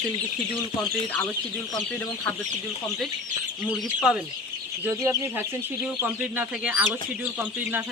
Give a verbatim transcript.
Schedule complete, আলোর schedule complete এবং খাদ্য শিডিউল কমপ্লিট মুরগি পাবেন। যদি আপনি ভ্যাকসিন শিডিউল কমপ্লিট না থাকে, আলোর শিডিউল কমপ্লিট না থাকে